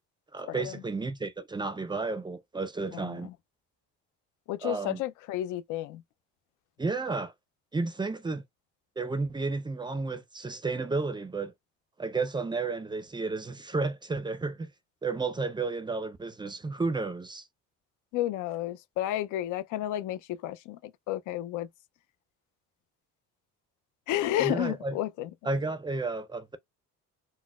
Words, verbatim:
uh, basically mutate them to not be viable most of the time. Which is um, such a crazy thing. Yeah, you'd think that there wouldn't be anything wrong with sustainability, but I guess on their end they see it as a threat to their their multi-billion dollar business. Who knows? Who knows? But I agree. That kind of like makes you question, like, okay, what's I, what's it? I got a, a, a